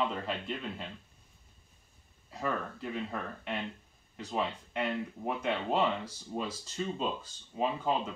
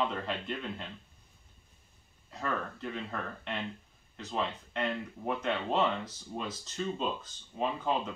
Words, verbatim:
father had given him, her, given her, and his wife. And what that was, was two books. One called the